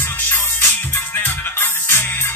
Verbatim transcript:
(no speech)